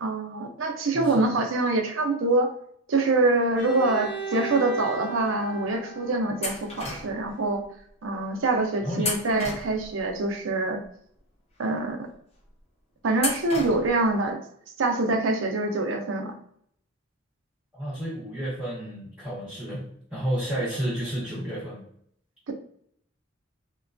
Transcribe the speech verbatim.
哦，那其实我们好像也差不多，就是如果结束的早的话，五月初就能结束考试，然后嗯，下个学期再开学，就是嗯，反正是有这样的，下次再开学就是九月份了。啊，所以五月份考完试了，然后下一次就是九月份。